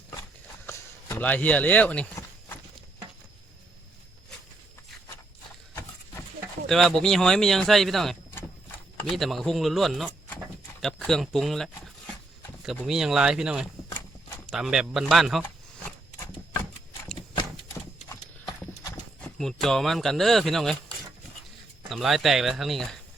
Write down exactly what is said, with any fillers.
ทำลายเหี้ยแล้วนี่แต่ว่าบ่มีหอยมียังใส่พี่น้องมีแต่หมักหุ้งล้วนๆเนาะกับเครื่องปรุงแล้วกับบ่มียังลายพี่น้องตามแบบบ้านๆเขาหมุนจอมันกันเด้อพี่น้องทำลายแตกเลยทั้งนี้ไง